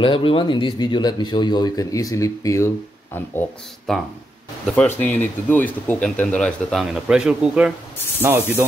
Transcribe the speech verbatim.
Hello everyone, in this video let me show you how you can easily peel an ox tongue. The first thing you need to do is to cook and tenderize the tongue in a pressure cooker. Now if you don't